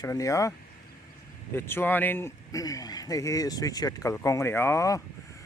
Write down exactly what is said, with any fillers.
Nia, the Chuanin, he switch at Kalkong.